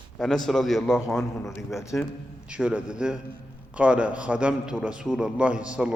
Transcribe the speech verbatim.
Enes radıyallahu anh'un rivayeti şöyle dedi. Kâle hademtu Resulallah sallallahu